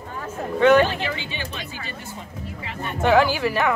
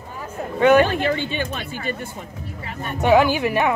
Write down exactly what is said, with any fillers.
Awesome. Really? He already did it once. He did this one. They're uneven now.